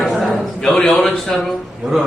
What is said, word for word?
ఎవరు ఎవరు వచ్చారు? ఎవరు